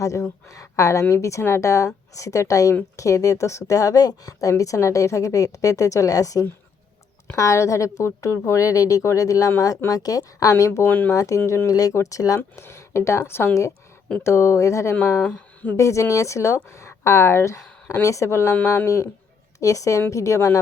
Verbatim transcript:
আজও আর আমি বিছানাটা শীতের টাইম খেয়ে দিয়ে তো শুতে হবে, তাই আমি বিছানাটা এই ফাঁকে পেতে চলে আসি। আর ওধারে পুর টুর ভরে রেডি করে দিলাম মাকে, আমি বোন মা তিনজন মিলেই করছিলাম এটা সঙ্গে। তো এধারে মা ভেজে নিয়েছিল আর আমি এসে বললাম মা আমি এসে আমি ভিডিও বানাবো।